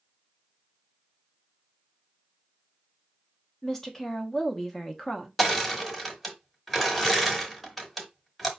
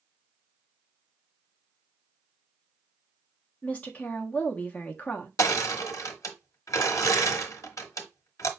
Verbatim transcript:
Mister Kara will be very cross.